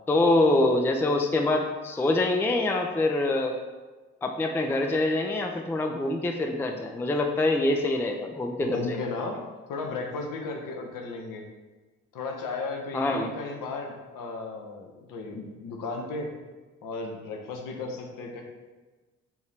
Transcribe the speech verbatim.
तो जैसे उसके बाद सो जाएँगे या फिर अपने-अपने घर चले जाएँगे या फिर थोड़ा घूम के फिर घर जाएँ? मुझे लगता है ये सही रहेगा, घूम के घर घूम के जाएँगे। ना थोड़ा ब्रेकफ़ास्ट भी करके कर लेंगे। थोड़ा चाय-वाय पिएँगे हाँ, कहीं बाहर अ, तो ये दुकान पे और ब्रेकफ़ास्ट भी कर सकते हैं कहीं।